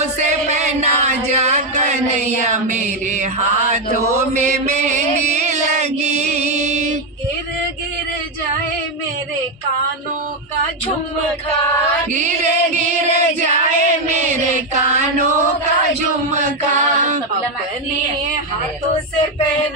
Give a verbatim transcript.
से पहना जा कन्हैया मेरे हाथों में मेहंदी लगी। गिर गिर जाए मेरे कानों का झुमका, गिर गिर जाए मेरे कानों का झुमका, अपने हाथों से पहना